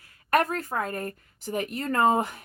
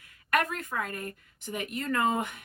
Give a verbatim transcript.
every Friday so that you know